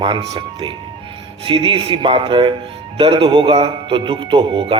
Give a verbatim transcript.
मान सकते हैं। सीधी सी बात है, दर्द होगा तो दुख तो होगा